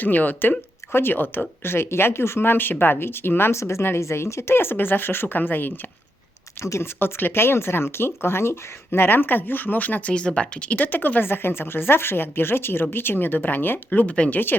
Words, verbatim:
Tu nie o tym. Chodzi o to, że jak już mam się bawić i mam sobie znaleźć zajęcie, to ja sobie zawsze szukam zajęcia. Więc odsklepiając ramki, kochani, na ramkach już można coś zobaczyć. I do tego Was zachęcam, że zawsze jak bierzecie i robicie miodobranie lub będziecie